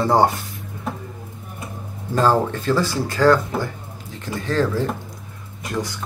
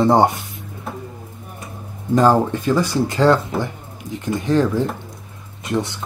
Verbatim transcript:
and off. Now if you listen carefully you can hear it just